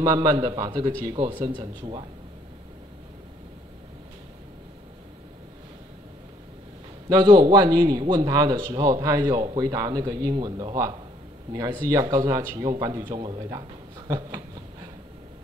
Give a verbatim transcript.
慢慢的把这个结构生成出来。那如果万一你问他的时候，他有回答那个英文的话，你还是一样告诉他，请用繁体中文回答。